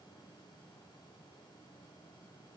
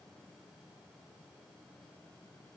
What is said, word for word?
(no speech)